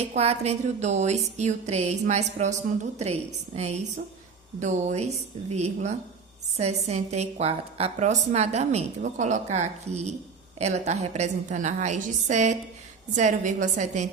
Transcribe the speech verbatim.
quatro entre o dois e o três, mais próximo do três, não é isso? dois vírgula sessenta e quatro, aproximadamente. Eu vou colocar aqui, ela tá representando a raiz de sete, zero vírgula setenta